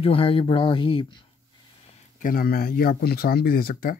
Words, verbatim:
जो है ये बड़ा ही क्या नाम है, ये आपको नुकसान भी दे सकता है।